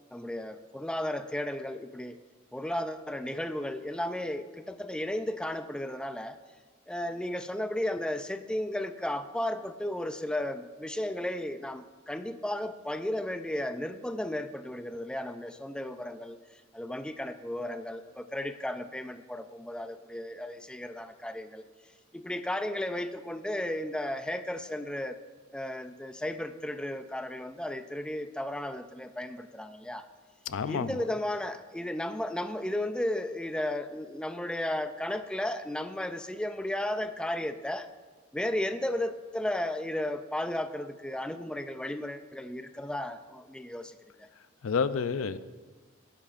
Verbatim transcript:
நம்முடைய பொருளாதார தேடல்கள், இப்படி பொருளாதார நிகழ்வுகள் எல்லாமே கிட்டத்தட்ட இணைந்து காணப்படுகிறதுனால, அஹ், நீங்க சொன்னபடி அந்த செட்டிங்களுக்கு அப்பாற்பட்டு ஒரு சில விஷயங்களை நாம் கண்டிப்பாக பகிர வேண்டிய நிர்பந்தம் ஏற்பட்டு விடுகிறது இல்லையா? நம்முடைய சொந்த விவரங்கள், அது வங்கி கணக்கு விவரங்கள், இப்போ கிரெடிட் கார்டில் பேமெண்ட் போட போகும்போது அதுக்குரிய அதை செய்கிறதான காரியங்கள், இப்படி காரியங்களை வைத்துக்கொண்டு இந்த ஹேக்கர்ஸ் என்று அஹ், இந்த சைபர் திருடுகாரர்கள் வந்து அதை திருடி தவறான விதத்திலே பயன்படுத்துறாங்க இல்லையா? ஆமா இந்த ஆமா விதமான இது நம்ம நம்ம இது வந்து இத நம்மளுடைய கணக்குல நம்ம இது செய்ய முடியாத காரியத்தை வேறு எந்த விதத்துல இத பாதுகாக்கிறதுக்கு அணுகுமுறைகள், வழிமுறைகள் இருக்கிறதா நீங்க யோசிக்கிறீங்க? அதாவது